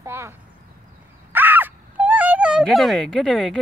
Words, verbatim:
Ah! Get away, get away, get away.